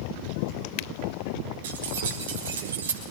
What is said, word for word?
(no speech)